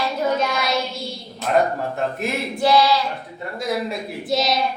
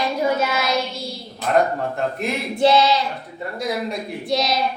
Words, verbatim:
हो जाएगी। भारत माता की जय। राष्ट्रीय तिरंगे झंडे की जय।